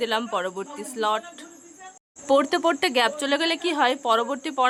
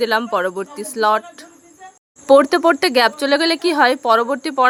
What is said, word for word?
দিলাম পরবর্তী স্লট। পড়তে পড়তে গ্যাপ চলে গেলে কি হয়, পরবর্তী